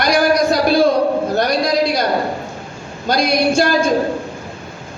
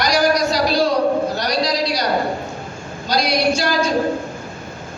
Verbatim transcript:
కార్యవర్గ సభ్యులు రవీందర్ రెడ్డి గారు, మరి ఇన్ఛార్జ్